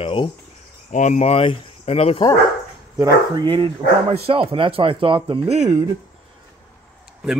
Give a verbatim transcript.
on my another car that I created by myself, and that's why I thought the mood, the